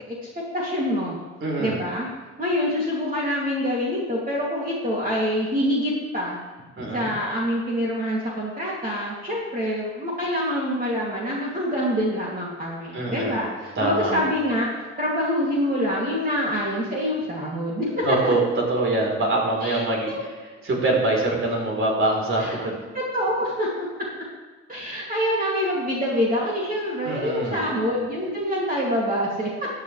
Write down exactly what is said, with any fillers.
Ekspektasyon mo, 'di Mm. ba? Ngayon susubukan naming gawin ito pero kung ito ay hihigit pa Mm. sa aming pinirmahan sa kontrata, siyempre ma kailangan mong malaman na hanggang dun lamang kami, 'di Mm, ba? Kumbaga tama. sabi nga, trabahuhin mo lang yung naaayon sa iyong sahod. Opo, totoo yan. Baka mamaya maging supervisor ka ng mababa ang sahod. Totoo. Ayaw namin magbida-bida kasi siyempre yung Mm. sahod yun dun lang tayo babase.